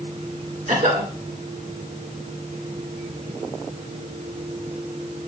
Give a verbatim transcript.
D'accord.